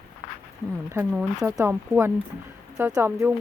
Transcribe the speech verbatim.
ทางนู้นเจ้าจอมกวนเจ้าจอมยุ่ง